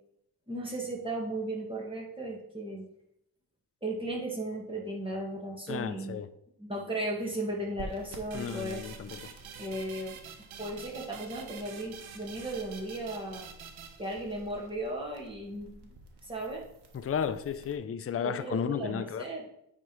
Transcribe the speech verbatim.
No sé si está muy bien correcto, es que el cliente siempre tiene la razón Ah, sí. y no creo que siempre tenga la razón, No, no, pues, yo tampoco. eh, puede ser que esta persona tenga vi- venido de un día que alguien le mordió y, ¿sabes? Claro, sí, sí. Y se la agarra con Entonces uno que nada que ver. puede ser.